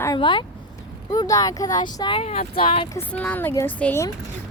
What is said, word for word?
var. Burada arkadaşlar, hatta arkasından da göstereyim.